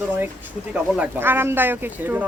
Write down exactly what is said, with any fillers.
অনেক সুতি কাপড় লাগবে, আরামদায়ক একটু।